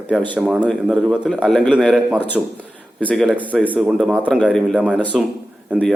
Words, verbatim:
അത്യാവശ്യമാണ് എന്ന രൂപത്തിൽ, അല്ലെങ്കിൽ നേരെ മറിച്ചും ഫിസിക്കൽ എക്സസൈസ് കൊണ്ട് മാത്രം കാര്യമില്ല, മനസ്സും എന്ത് ചെയ്യണം